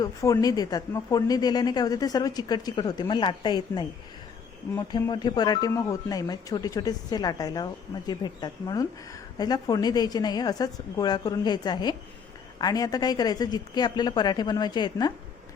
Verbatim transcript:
फोडणी देतात. मग फोडणी दिल्याने काय होते, ते सर्व चिकट चिकट होते, मग लाटता येत नाही. मोठे मोठे पराठे मग होत नाही, मग छोटे छोटेसे लाटायला म्हणजे भेटतात. म्हणून ह्याला फोडणी द्यायची नाही आहे, असंच गोळा करून घ्यायचा आहे. आणि आता काय करायचं, जितके आपल्याला पराठे बनवायचे आहेत ना